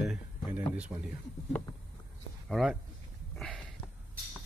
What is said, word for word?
and then this one here. All right.